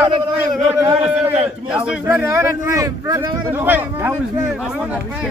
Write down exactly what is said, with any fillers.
That was me.